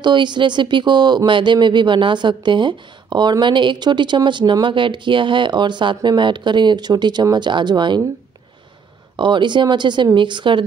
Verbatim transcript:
तो इस रेसिपी को मैदे में भी बना सकते हैं। और मैंने एक छोटी चम्मच नमक ऐड किया है और साथ में मैं ऐड करेंगे एक छोटी चम्मच अजवाइन और इसे हम अच्छे से मिक्स कर